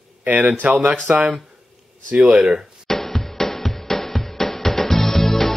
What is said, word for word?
And until next time, see you later.